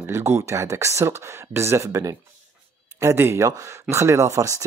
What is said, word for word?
الكو تاع هذاك السلق بزاف بنين. هذه هي. نخلي لافارس